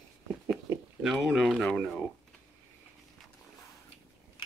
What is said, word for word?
No, no, no, no.